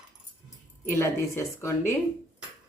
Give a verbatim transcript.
ఇలా తీసేసుకోండి.